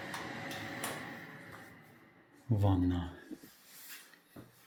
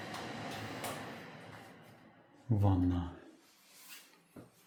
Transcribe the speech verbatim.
Ванна.